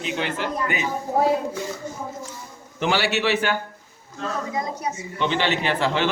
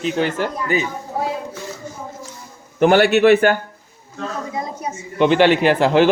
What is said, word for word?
কি কৈছে দেই তোমালে কি কৈছা কবিতা লিখি আছা হৈ